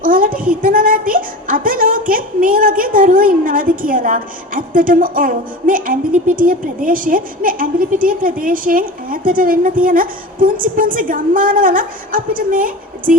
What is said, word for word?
ඔයාලට හිතනවා නැති අද ලෝකෙත් මේ වගේ දරුවෝ ඉන්නවද කියලා. ඇත්තටම ඔව්. මේ ඇඹිලිපිටිය ප්‍රදේශයේ මේ ඇඹිලිපිටිය ප්‍රදේශයෙන් ඈතට වෙන්න තියෙන පුංචි පුංචි ගම්මානවල අපිට මේ